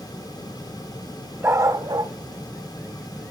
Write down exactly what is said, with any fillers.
(no speech)